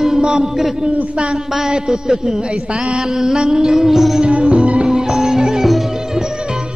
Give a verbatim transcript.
น้อมกรึกสร้างใบตุตึกไอสานนั่ง